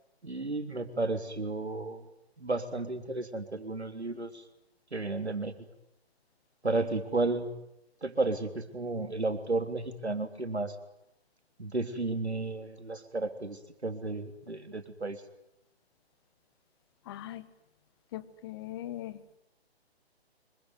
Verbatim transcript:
y me pareció bastante interesante algunos libros que vienen de México. Para ti, ¿cuál te parece que es como el autor mexicano que más define las características de, de- de tu país? Ay, creo que